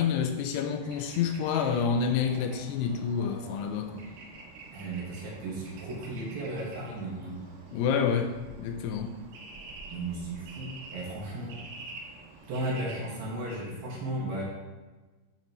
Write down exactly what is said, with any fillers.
spécialement conçu, je crois, euh, en Amérique latine et tout, euh, enfin là-bas quoi. Mais parce qu'il y a aussi propriétaire de la farine. Ouais, ouais, exactement. Mais c'est fou. Et franchement, toi on a de la chance, hein. Moi, je, franchement, bah.